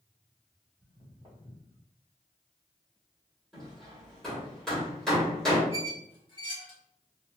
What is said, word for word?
(no speech)